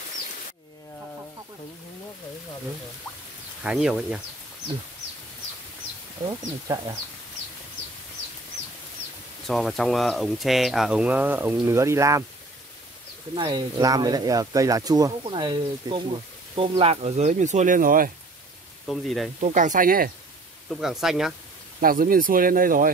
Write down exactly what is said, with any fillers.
Ừ. Khá nhiều vậy nhỉ? Được. Ơ, cái này chạy à? Cho vào trong uh, ống tre, à ống uh, ống nứa đi lam. Cái này lam với lại uh, cây lá chua. Ô, cái này tôm, chua. Tôm lạc ở dưới miền xuôi lên rồi. Tôm gì đấy? Tôm càng xanh ấy. Tôm càng xanh á? Lạc dưới miền xuôi lên đây rồi.